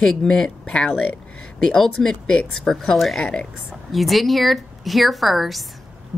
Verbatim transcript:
pigment palette. The ultimate fix for color addicts. You didn't hear it here first.